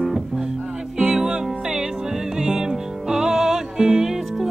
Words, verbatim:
If you were facing him, all his